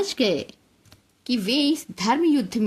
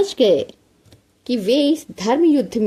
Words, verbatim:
समझ गए कि वे इस धर्म युद्ध